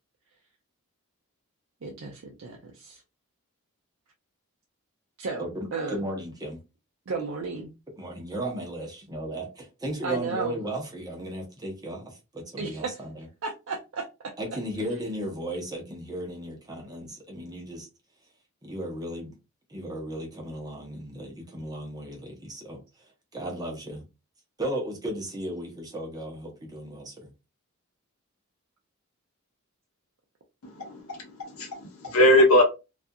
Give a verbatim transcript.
It does, it does. So, good, um, good morning, Kim. Good morning. Good morning. You're on my list, you know that. Things are going really well for you. I'm going to have to take you off, put somebody else on there. I can hear it in your voice. I can hear it in your countenance. I mean, you just, you are really, you are really coming along, and uh, you come a long way, lady. So God loves you. Bill, it was good to see you a week or so ago. I hope you're doing well, sir. Very blessed.